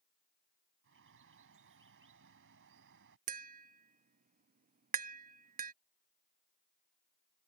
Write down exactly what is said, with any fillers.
(no speech)